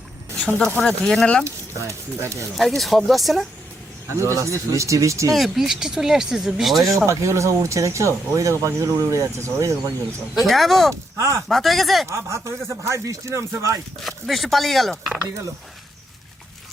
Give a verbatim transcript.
সুন্দর করে ধুয়ে নিলাম। আর কি শব্দ আসছে না? বৃষ্টি বৃষ্টি এই বৃষ্টি চলে আসছে যে বৃষ্টি সব পাখিগুলো সব উড়ছে দেখছো? ওই দেখো পাখিগুলো উড়ে উড়ে যাচ্ছে, ওই দেখো পাখিগুলো সব। যাবো? হ্যাঁ ভাত হয়ে গেছে। হ্যাঁ ভাত হয়ে গেছে ভাই, বৃষ্টি নামছে ভাই। বৃষ্টি পালিয়ে গেল পালিয়ে গেল